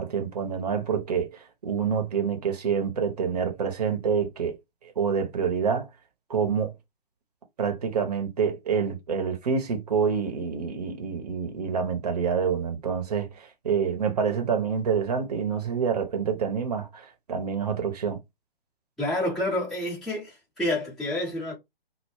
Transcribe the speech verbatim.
tiempo donde no hay, porque uno tiene que siempre tener presente que, o de prioridad, como prácticamente el, el físico y, y, y, y la mentalidad de uno. Entonces, eh, me parece también interesante y no sé si de repente te animas, también es otra opción. Claro, claro. Es que, fíjate, te iba a decir una